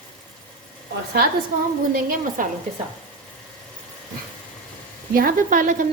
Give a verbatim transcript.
और साथ इसको हम भूनेंगे मसालों के साथ। यहाँ पे पालक हमने